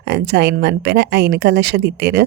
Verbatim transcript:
ಅಂಚ ಐನ್ ಮನ್ಪೆರೆ ಐನ್ ಕಲಶ ದೀತೆರ್.